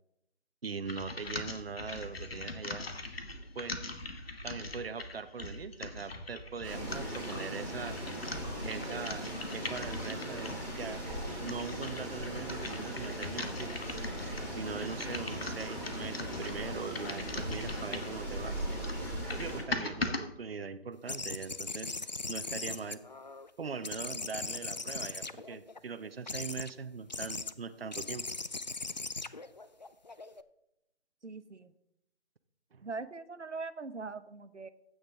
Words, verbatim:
y no te llena nada de lo que tienes allá, pues también podrías optar por venirte. O sea, te podríamos proponer esa, esa, esa empresa de ya no un contrato de representación, sino hacer un curso, sino de no sé, unos seis meses primero, y ya después miras para ver cómo te va. Porque pues también es una oportunidad importante, ya entonces no estaría mal como al menos darle la prueba, ya, porque si lo piensas seis meses no es, tan, no es tanto tiempo. Sí, sí. Sabes que eso no lo había pensado, como que